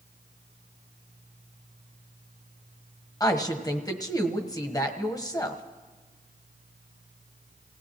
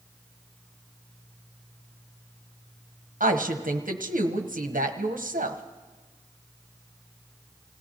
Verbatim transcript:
I should think that you would see that yourself.